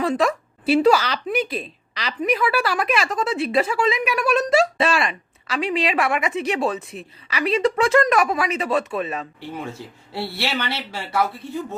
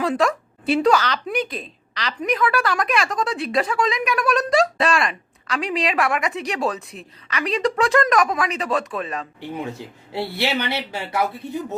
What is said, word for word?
তো কিন্তু আপনি কে? আপনি হঠাৎ আমাকে এত কথা জিজ্ঞাসা করলেন কেন বলুন তো? দাঁড়ান, আমি মেয়ের বাবার কাছে গিয়ে বলছি। আমি কিন্তু প্রচন্ড অপমানিত বোধ করলাম। এই মরেছে ইয়ে মানে কাউকে কিছু